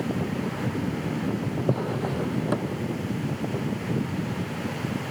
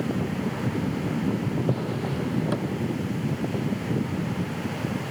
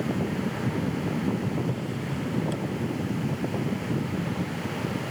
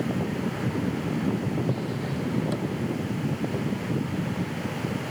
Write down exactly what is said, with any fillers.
(no speech)